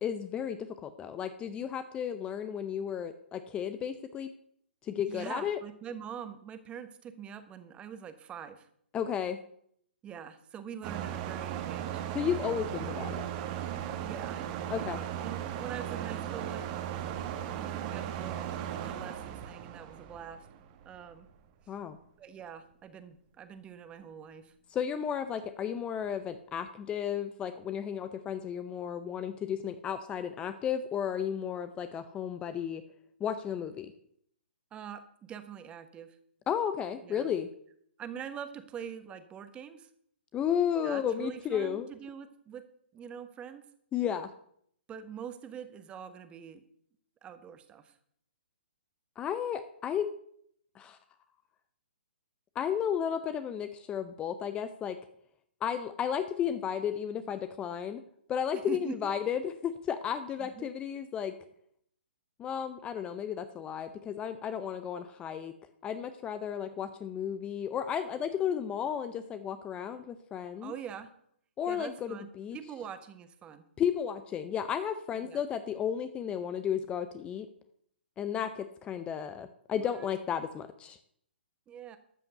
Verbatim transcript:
is very difficult, though. Like, did you have to learn when you were a kid, basically, to get good at Yeah, it? like, my mom my parents took me up when I was, like, five. Okay. Yeah, so we learned at a very young age. So you've always been good at it? Yeah. Okay. And when I was in high school, like, you know, we had the whole the lessons thing, and that was a blast. Um, Wow. but yeah, I've been I've been doing it my whole life. So you're more of, like are you more of an active like, when you're hanging out with your friends, are you more wanting to do something outside and active, or are you more of, like, a home buddy watching a movie? Uh, definitely active. Oh, okay. Yeah. Really? I mean, I love to play, like, board games. Ooh, That's me really fun to too. do with with, you know, friends. Yeah. But most of it is all gonna be outdoor stuff. I I I'm a little bit of a mixture of both, I guess, like, I I like to be invited even if I decline, but I like to be invited to active activities, like well, I don't know, maybe that's a lie because I I don't wanna go on a hike. I'd much rather, like, watch a movie, or I'd I'd like to go to the mall and just, like, walk around with Oh, friends, yeah. Yeah, or, like, that's go to the fun. People beach. watching is fun. People watching, yeah, I have friends, Yeah. though, that the only thing they wanna do is go out to eat, and that gets kinda I don't like that as much. Yeah.